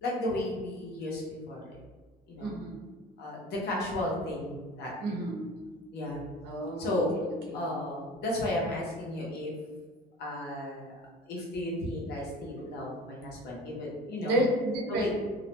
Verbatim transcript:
like the way we used before, like, you know, Mhm. uh, the casual thing that, Mhm. yeah. Oh, So, okay, okay. uh, that's why I'm asking you if, uh, if do you think I still love my husband, even, you know, There's a the way. difference